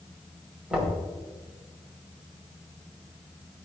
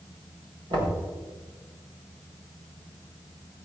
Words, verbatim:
(no speech)